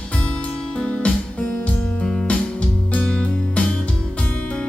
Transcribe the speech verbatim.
(no speech)